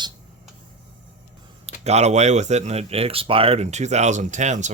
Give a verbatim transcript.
got away with it, and it expired in two thousand ten. So